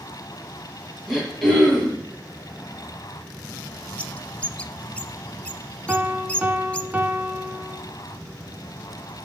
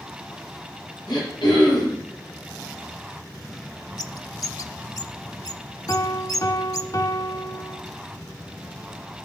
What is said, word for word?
(no speech)